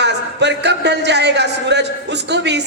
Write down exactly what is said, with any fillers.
पर कब ढल जाएगा सूरज उसको भी